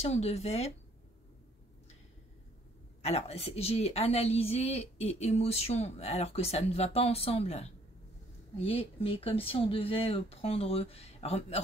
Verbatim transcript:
si on devait... Alors, j'ai analysé et émotion, alors que ça ne va pas ensemble. Vous voyez, mais comme si on devait prendre... Alors,